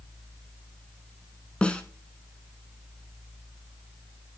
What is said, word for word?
(no speech)